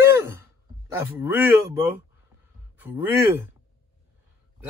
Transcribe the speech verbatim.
Like, for real, bro. For real.